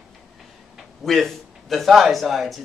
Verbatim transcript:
With the thiazides,